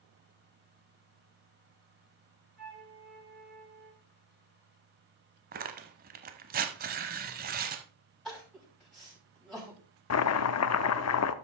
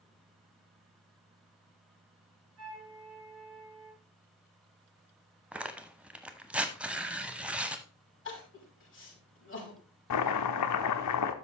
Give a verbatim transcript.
Oh.